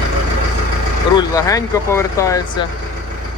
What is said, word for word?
Руль легенько повертається.